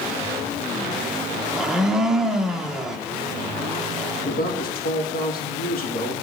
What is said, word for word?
That was twelve thousand years ago.